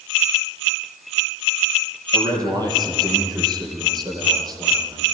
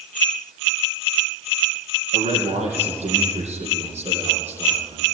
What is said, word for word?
A red light is a danger signal, said Alice, laughing.